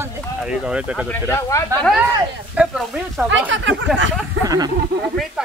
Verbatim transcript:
Ahí ahorita que te tiras. Bromita, bromita.